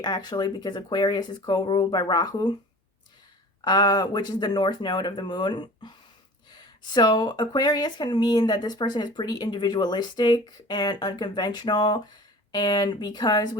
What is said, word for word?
actually, because Aquarius is co-ruled by Rahu, uh, which is the north node of the moon. So Aquarius can mean that this person is pretty individualistic and unconventional, and because